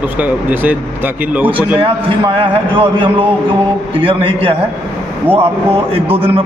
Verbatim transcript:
उसका जैसे ताकि लोगों को नया थीम आया है जो अभी हम लोगों को वो क्लियर नहीं किया है, वो आपको एक दो दिन में